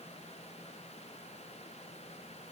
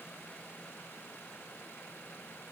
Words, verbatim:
(no speech)